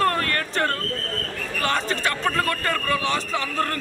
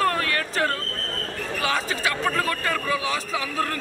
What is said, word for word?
ఏడ్చారు, లాస్ట్కి చప్పట్లు కొట్టారు బ్రో. లాస్ట్లో అందరూ